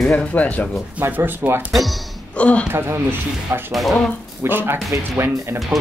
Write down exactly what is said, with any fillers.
Do you have a flash, Uncle? My burst will activate. Ugh. Count how many sheets actually like oh. which oh. activates when an opponent